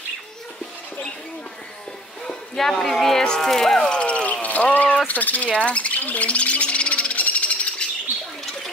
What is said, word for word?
Ia privește! O, Sofia!